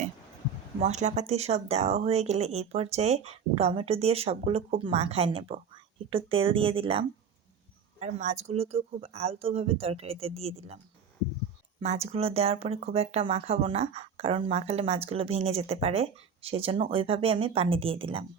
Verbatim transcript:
মশলাপাতি সব দেওয়া হয়ে গেলে এই পর্যায়ে টমেটো দিয়ে সবগুলো খুব মাখায় নেব। একটু তেল দিয়ে দিলাম আর মাছগুলোকেও খুব আলতোভাবে তরকারিতে দিয়ে দিলাম। মাছগুলো দেওয়ার পরে খুব একটা মাখাবো না, কারণ মাখালে মাছগুলো ভেঙে যেতে পারে, সেজন্য ওইভাবে আমি পানি দিয়ে দিলাম।